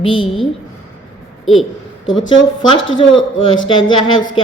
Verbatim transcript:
B ए। तो बच्चों first जो स्टैंजा है उसके